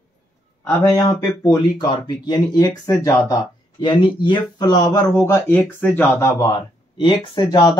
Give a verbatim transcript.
अब है यहाँ पे पॉलीकार्पिक यानी एक से ज्यादा, यानी ये फ्लावर होगा एक से ज्यादा बार, एक से ज्यादा